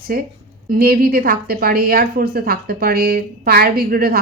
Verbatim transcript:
নেভিতে থাকতে পারে, এয়ারফোর্সে থাকতে পারে, ফায়ার ব্রিগেডে